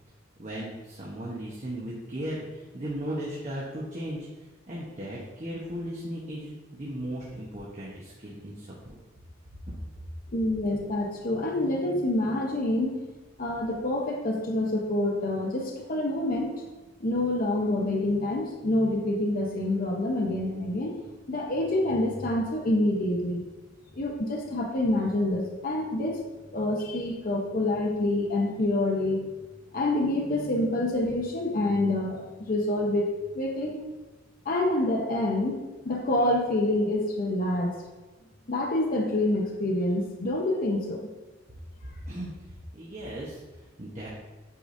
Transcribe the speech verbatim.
When someone listens with care, the mood starts to change, and that careful listening is the most important skill in support. Mm, yes, that's true. And let us imagine uh, the perfect customer support uh, just for a moment. No long waiting times, no repeating the same problem again and again. The agent understands you immediately. You just have to imagine this. And they uh, speak uh, politely and clearly and give the simple solution and uh, resolve it quickly. And in the end, the call feeling is relaxed. That is the dream experience, don't you think so? Yes, that